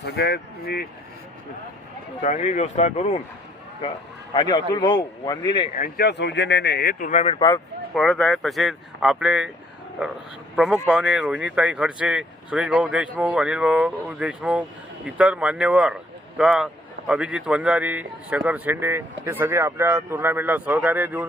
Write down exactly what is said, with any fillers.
सगळ्यांनी चांगली व्यवस्था करून आणि अतुल भाऊ वांदिले यांच्या सौजन्याने हे टुर्नामेंट पार पडत आहे। तसेच आपले प्रमुख पाहुणे रोहिणीताई खडसे, सुरेश भाऊ देशमुख, अनिल भाऊ देशमुख, इतर मान्यवर का अभिजित वंजारी, शेखर शेंडे हे सगळे आपल्या टुर्नामेंटला सहकार्य देऊन